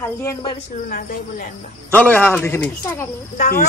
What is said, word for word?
हल्दी आनबा दिसिलु ना जाय बोले आनबा चलो यहाँ हल्दी खिनि